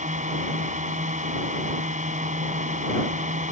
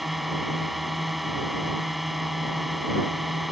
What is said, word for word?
(no speech)